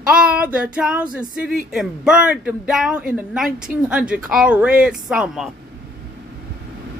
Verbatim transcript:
all their towns and cities and burned them down in the nineteen hundred called Red Summer.